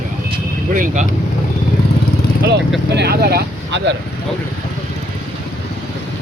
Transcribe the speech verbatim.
ఇప్పుడు ఇంకా హలో ఆధారా ఆధార్